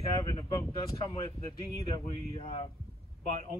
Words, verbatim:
have, and the boat does come with the dinghy that we uh, bought only